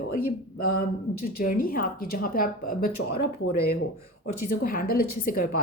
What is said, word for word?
और ये जो जर्नी है आपकी, जहाँ पे आप मैच्योर अप हो रहे हो और चीज़ों को हैंडल अच्छे से कर पा